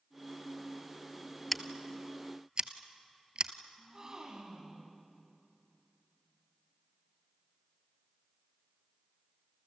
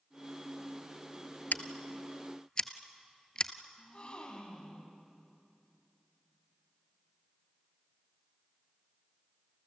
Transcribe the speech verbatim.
(no speech)